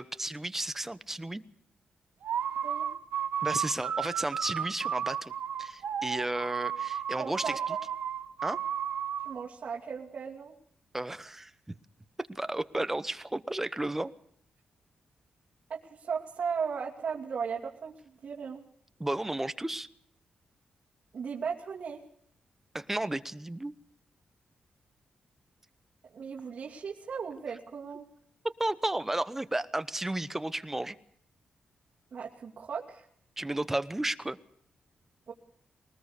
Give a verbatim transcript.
Petit Louis, tu sais ce que c'est un petit Louis? Bah c'est ça. En fait, c'est un petit Louis sur un bâton. Et, euh, et en gros, je t'explique. Hein? Tu manges ça à quelle occasion? Euh, Bah ouais, alors du fromage avec le vin. Ah, tu sors ça euh, à table, genre, y a personne qui te dit rien. Bah non, on en mange tous. Des bâtonnets. Non, des kidibou. Mais vous léchez ça ou vous faites comment? Non, non, bah non. Bah, un petit Louis, comment tu le manges? Bah, tu le croques. Tu mets dans ta bouche, quoi.